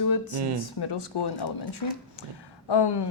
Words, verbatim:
to it since mm. middle school and elementary. Um,